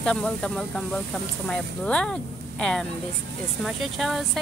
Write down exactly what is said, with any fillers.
welcome welcome welcome welcome to my vlog, and this is Marsha Channel.